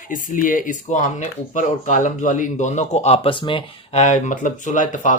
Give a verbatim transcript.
इसलिए इसको हमने ऊपर और कॉलम्स वाली इन दोनों को आपस में आ, मतलब सुलह इत्तफाक